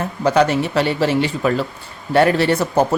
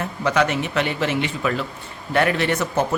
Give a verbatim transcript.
बता देंगे। पहले एक बार इंग्लिश भी पढ़ लो। Direct various of population